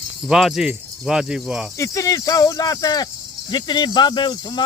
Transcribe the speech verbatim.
वाह जी वाह जी वाह। इतनी सहूलत है जितनी बाबे उस्मान